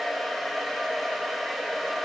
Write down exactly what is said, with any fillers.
(no speech)